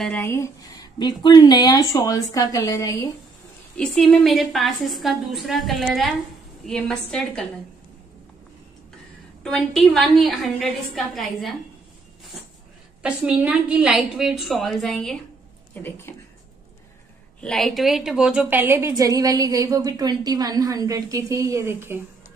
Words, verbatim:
Colour है ये, बिल्कुल नया शॉल्स का कलर है ये। इसी में मेरे पास इसका दूसरा कलर है, ये mustard colour. Twenty one hundred इसका प्राइस है। पश्मीना की लाइट वेट शॉल्स हैं ये ये देखें, लाइट वेट। वो जो पहले भी जरी वाली गई वो भी ट्वेंटी वन हंड्रेड की थी, ये देखें